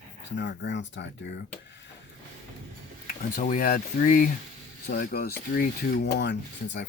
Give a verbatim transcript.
So now our ground's tied through. And so we had three, so it goes three, two, one since I